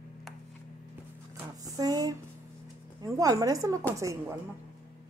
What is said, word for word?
Café. En Walmart, este lo conseguí en Walmart.